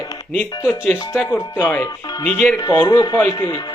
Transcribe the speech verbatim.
নিত্য চেষ্টা করতে হয় নিজের কর্মফলকে